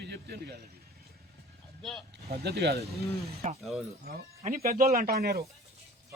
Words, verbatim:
చెప్తే కాదు పద్ధతి కాదు అని పెద్దోళ్ళు అంటున్నారు.